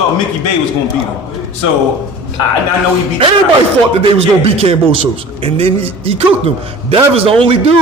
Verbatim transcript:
thought Mickey Bey was gonna beat him. So I, I know he beat. Everybody thought that they was gonna beat Kambosos, and then he, he cooked them. Dev is the only dude.